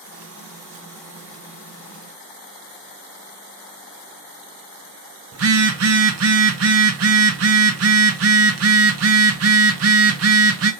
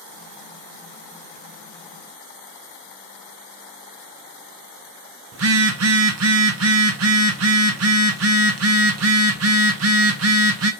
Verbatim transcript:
(no speech)